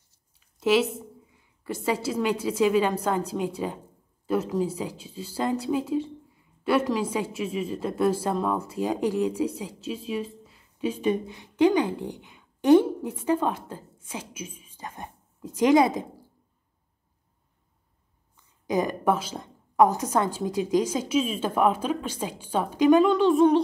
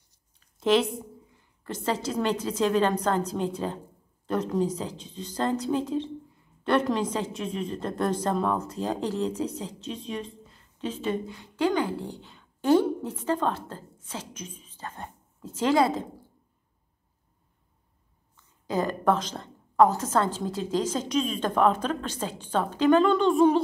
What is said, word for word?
Tez qırx səkkiz metri çevirəm santimetrə. dörd min səkkiz yüz santimetr. dörd min səkkiz yüzü də bölsəm altıya eləyəcək səkkiz yüz. Düzdür. Deməli, n neçə dəfə artdı? səkkiz yüz dəfə. Neçə elədi? E, başla. altı santimetr deyil, səkkiz yüz dəfə artırıb qırx səkkiz alıb. Deməli, onda uzunluğu